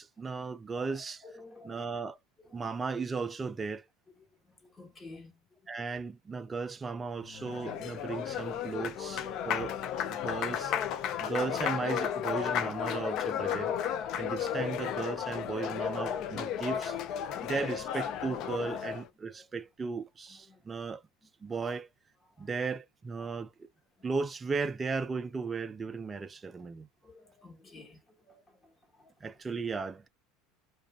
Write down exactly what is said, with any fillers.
uh, girls uh, mama is also there, Okay. and the girls mama also uh, brings some clothes for boys. Girls and my boys mamas are also present, and this time the girls and boys mama uh, gives their respect to girl and respect to uh, boy, their uh, clothes where they are going to wear during marriage ceremony. Okay. Actually, yeah.